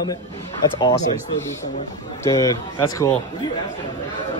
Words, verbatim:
That's awesome. Dude, that's cool.